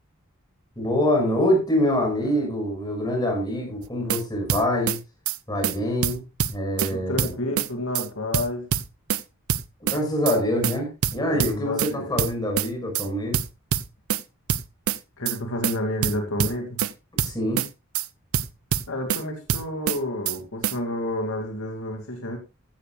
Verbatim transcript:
Boa noite, meu amigo, meu grande amigo. Como você vai? Vai bem? É... Tranquilo, tudo na paz. Graças a Deus, né? E aí, o que você está fazendo da vida atualmente? O que eu estou fazendo da minha vida atualmente? Sim. Cara, atualmente estou cursando análise de desenvolvimento de sistema.